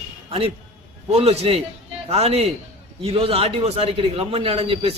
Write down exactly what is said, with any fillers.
అని ఫోన్లు వచ్చినాయి. కానీ ఈరోజు ఆర్డీఓ సార్ ఇక్కడికి రమ్మన్నాడని చెప్పేసి